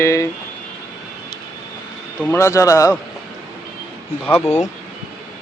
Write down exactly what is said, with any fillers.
তোমরা যারা ভাবো